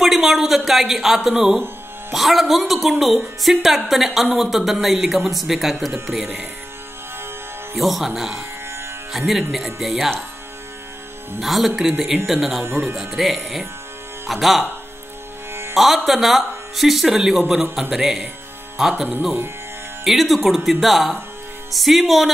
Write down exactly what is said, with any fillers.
ತಿದ್ದುಪಡಿ ಮಾಡುವುದಕ್ಕಾಗಿ ಆತನು ಬಹಳ ನೊಂದುಕೊಂಡು ಸಿಟ್ಟಾಗ್ತಾನೆ ಅನ್ನುವಂಥದ್ದನ್ನು ಇಲ್ಲಿ ಗಮನಿಸಬೇಕಾಗ್ತದೆ ಪ್ರಿಯರೇ. ಯೋಹಾನ ಹನ್ನೆರಡನೇ ಅಧ್ಯಾಯ ನಾಲ್ಕರಿಂದ ಎಂಟನ್ನು ನಾವು ನೋಡುವುದಾದರೆ, ಆಗ ಆತನ ಶಿಷ್ಯರಲ್ಲಿ ಒಬ್ಬನು, ಅಂದರೆ ಆತನನ್ನು ಹಿಡಿದುಕೊಡುತ್ತಿದ್ದ ಸೀಮೋನ